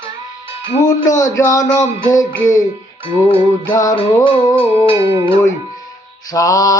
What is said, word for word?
পুনর্জন্ম থেকে উদ্ধার হই।